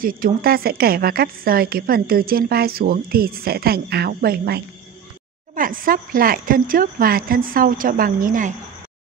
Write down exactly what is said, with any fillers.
Thì chúng ta sẽ kẻ và cắt rời cái phần từ trên vai xuống thì sẽ thành áo bảy mảnh. Các bạn sắp lại thân trước và thân sau cho bằng như này.